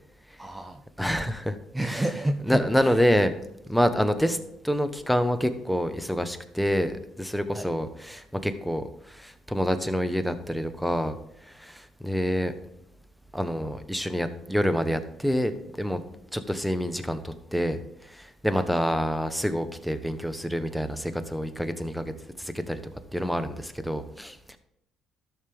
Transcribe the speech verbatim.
な, なので、まあ、あのテストの期間は結構忙しくて、でそれこそ、はい、まあ、結構友達の家だったりとかで、あの一緒にや夜までやって、でもちょっと睡眠時間取って、でまたすぐ起きて勉強するみたいな生活をいっかげつにかげつ続けたりとかっていうのもあるんですけど、